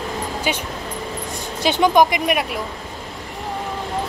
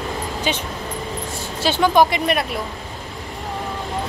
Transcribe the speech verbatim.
चश्मा पॉकेट में रख लो।